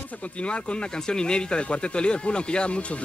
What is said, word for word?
Vamos a continuar con una canción inédita del Cuarteto de Liverpool, aunque ya muchos